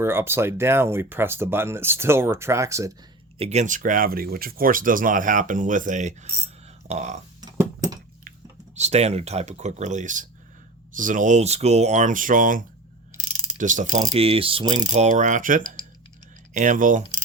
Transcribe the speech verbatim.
we're upside down, when we press the button, it still retracts it against gravity, which of course does not happen with a uh, standard type of quick release. This is an old school Armstrong, just a funky swing pawl ratchet, anvil,